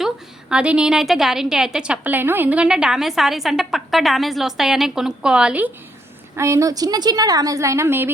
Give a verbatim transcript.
అది నేనైతే గ్యారంటీ అయితే చెప్పలేను, ఎందుకంటే డ్యామేజ్ శారీస్ అంటే పక్కా డ్యామేజ్లు వస్తాయనే కొనుక్కోవాలి. చిన్న చిన్న డ్యామేజ్లు అయినా మేబీ